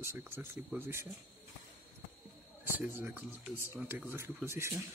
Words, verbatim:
This is exactly position. This is, ex it's not exactly position.